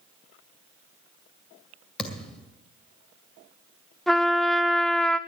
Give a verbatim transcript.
(no speech)